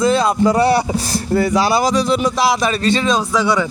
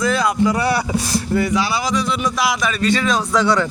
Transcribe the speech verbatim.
আপনারা জানাবাদের জন্য তাড়াতাড়ি বিশেষ ব্যবস্থা করেন।